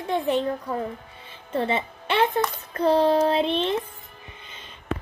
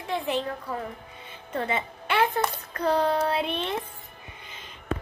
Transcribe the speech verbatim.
desenho com todas essas cores.